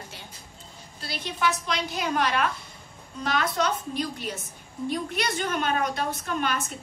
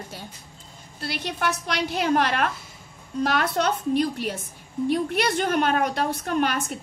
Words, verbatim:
करते हैं। तो देखिए फर्स्ट पॉइंट है हमारा मास ऑफ न्यूक्लियस। न्यूक्लियस जो हमारा होता है उसका मास कितना